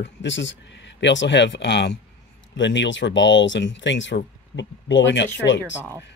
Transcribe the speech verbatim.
This is, they also have um, the needles for balls and things for b blowing What's up a floats. Ball?